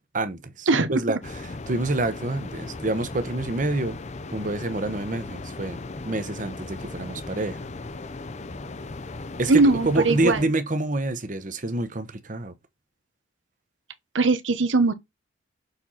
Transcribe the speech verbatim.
Antes. Pues la, tuvimos el acto antes. Llevamos cuatro años y medio. Un bebé se demora nueve meses. Fue meses antes de que fuéramos pareja. Es que, No, ¿cómo- pero di- igual. dime cómo voy a decir eso. Es que es muy complicado. Pero es que si somos